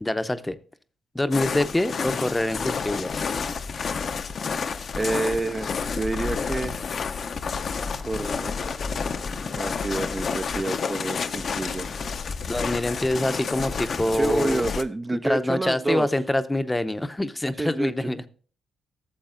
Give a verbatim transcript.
Ya la salté. Dormir de pie o correr en cuclillas. Eh, yo diría que por así dormir de pie o correr en cuclillas. Dormir en pie es así como tipo Sí, obvio, pues yo he hecho las trasnochaste y vas dos. en Transmilenio. Vas en Sí, yo, yo, Transmilenio.